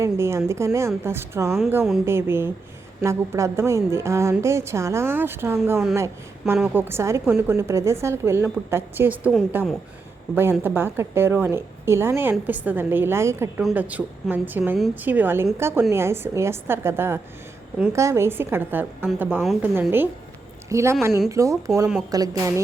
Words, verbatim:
అండి, అందుకనే అంత స్ట్రాంగ్గా ఉండేవి. నాకు ఇప్పుడు అర్థమైంది, అంటే చాలా స్ట్రాంగ్గా ఉన్నాయి. మనం ఒక్కొక్కసారి కొన్ని కొన్ని ప్రదేశాలకు వెళ్ళినప్పుడు టచ్ చేస్తూ ఉంటాము, అబ్బాయి ఎంత బాగా కట్టారో అని. ఇలానే అనిపిస్తుందండి, ఇలాగే కట్టి ఉండొచ్చు. మంచి మంచివి వాళ్ళు ఇంకా కొన్ని వేస్తారు కదా, ఇంకా వేసి కడతారు, అంత బాగుంటుందండి. ఇలా మన ఇంట్లో పూల మొక్కలకు కానీ